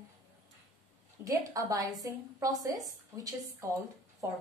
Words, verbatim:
get a biasing process which is called